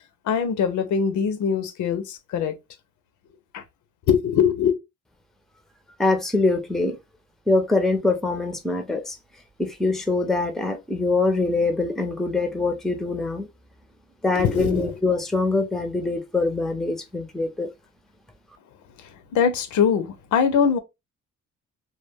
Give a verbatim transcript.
I am developing these new skills, correct? Absolutely. Your current performance matters. If you show that app- you're reliable and good at what you do now, that will make you a stronger candidate for management later. That's true. I don't